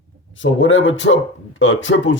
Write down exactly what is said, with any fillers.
So whatever tri- uh, triples